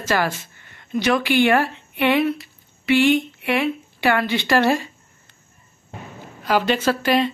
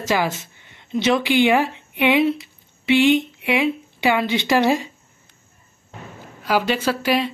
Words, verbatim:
पचास, जो कि यह एन पी एन ट्रांजिस्टर है। आप देख सकते हैं